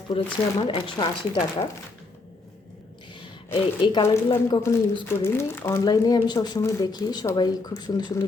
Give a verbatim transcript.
পড়েছে আমার একশো আশি টাকা। এই এই কালারগুলো আমি কখনো ইউজ করিনি, অনলাইনে আমি সবসময় দেখি সবাই খুব সুন্দর সুন্দর